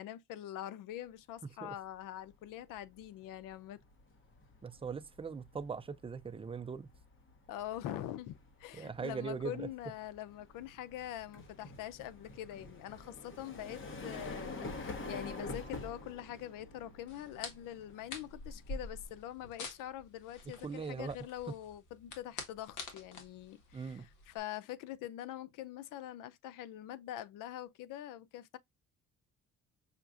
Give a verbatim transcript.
انام في العربية مش هصحى على الكلية تعديني يعني عامة. بس هو لسه في ناس بتطبق عشان تذاكر اليومين دول. اه. يعني حاجة لما غريبة جدا. اكون لما اكون حاجة ما فتحتهاش قبل كده، يعني انا خاصة بقيت آه، يعني بذاكر اللي هو كل حاجة بقيت اراكمها قبل ال- مع اني ما كنتش كده، بس اللي هو ما بقيتش اعرف دلوقتي اذاكر الكلية حاجة غير بقى. لو كنت تحت ضغط يعني. امم. ففكرة ان انا ممكن مثلا افتح المادة قبلها وكده، ممكن افتح